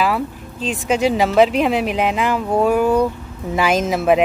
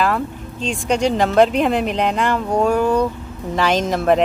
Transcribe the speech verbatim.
कि इसका जो नंबर भी हमें मिला है ना वो नाइन नंबर है।